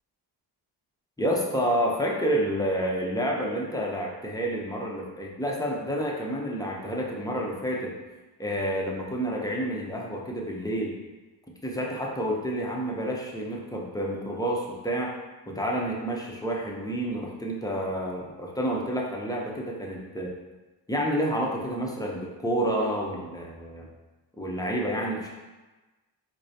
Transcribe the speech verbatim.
يا اسطى فاكر ال- اللعبة اللي انت لعبتها لي المرة اللي فاتت؟ لا استنى، ده انا كمان اللي لعبتها لك المرة اللي فاتت. آه لما كنا راجعين من القهوة كده بالليل، كنت ساعتها حتى قلت لي يا عم بلاش نركب ميكروباص وبتاع وتعالى نتمشى شوية حلوين، ورحت انت رحت انا قلت لك على اللعبة كده، كانت يعني لها علاقة كده مثلا بالكورة وال- واللعيبة يعني.